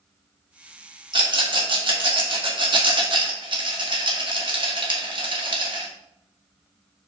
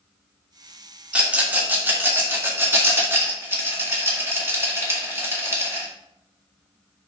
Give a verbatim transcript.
(no speech)